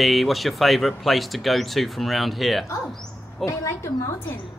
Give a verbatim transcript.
Hey, what's your favourite place to go to from around here? Oh, oh, I like the mountain.